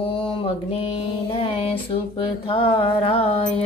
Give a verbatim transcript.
ओम अग्नेय सुपथाराय